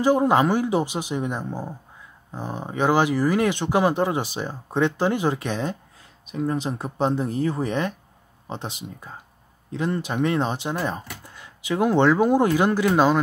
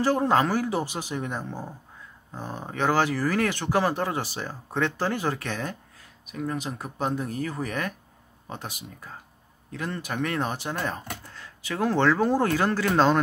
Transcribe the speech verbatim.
적으로는 아무 일도 없었어요. 그냥 뭐 어, 여러 가지 요인에 의해서 주가만 떨어졌어요. 그랬더니 저렇게 생명선 급반등 이후에 어떻습니까? 이런 장면이 나왔잖아요. 지금 월봉으로 이런 그림 나오는